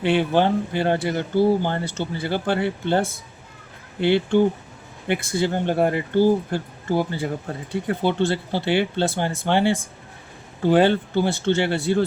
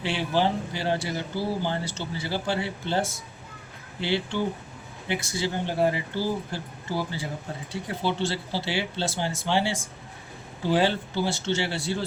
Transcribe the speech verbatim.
ए one, फिर आ जाएगा to, minus two अपनी जगह पर है, प्लस ए टू, एक्स की जगह हम लगा रहे हैं टू, फिर टू अपनी जगह पर है, ठीक है। फोर टू से कितना होता है eight, plus minus minus twelve, to में से टू जाएगा जीरो,